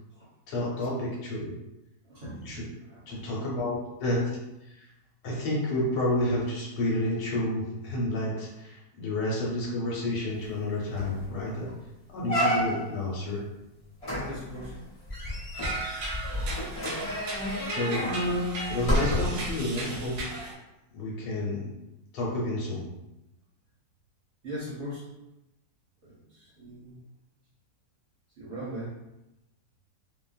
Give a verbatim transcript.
to- topic to to to talk about that. I think we probably have to split it into and let the rest of this conversation to another time, right? Uh, How do you think it now, sir? Yes, of course. So it was nice talking to you, and hope we can talk again soon. Yes, of course. Let's see. See you around then.